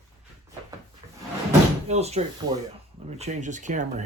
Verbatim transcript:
illustrate for you. Let me change this camera here.